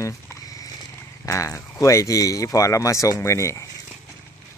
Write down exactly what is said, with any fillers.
อ่ากล้วยที่พอเรามาส่งมือนี่